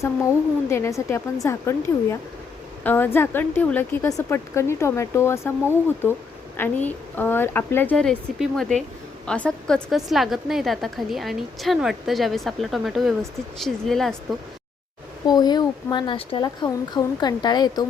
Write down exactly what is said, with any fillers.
मऊ होऊन देण्यासाठी आपण झाकण ठेवूया. झाकण ठेवलं की कसं पटकनी टोमॅटो असा मऊ होतो आणि आपल्या ज्या रेसिपीमध्ये असा कचकच लागत नाही दाताखाली आणि छान वाटतं ज्यावेळेस आपला टोमॅटो व्यवस्थित शिजलेला असतो. पोहे उपमा नाश्त्याला खाऊन खाऊन कंटाळा येतो,